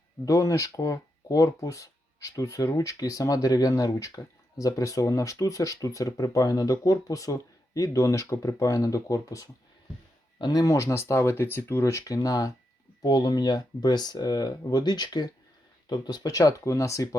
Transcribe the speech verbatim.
донишко, корпус, штуцер ручки і сама дерев'яна ручка. Запресована в штуцер, штуцер припаяна до корпусу і донишко припаяне до корпусу. Не можна ставити ці турочки на полум'я без е, водички. Тобто спочатку насипали